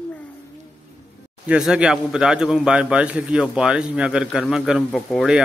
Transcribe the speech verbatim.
जैसा कि आपको बता चुका हूँ बाहर बारिश लगी और बारिश में अगर गर्मा गर्म पकौड़े